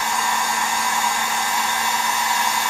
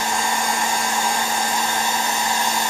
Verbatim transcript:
(no speech)